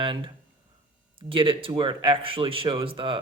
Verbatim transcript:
and get it to where it actually shows the